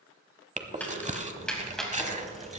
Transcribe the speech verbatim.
(no speech)